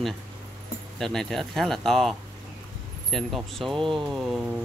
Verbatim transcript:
nè. Đợt này thì ếch khá là to, trên có một số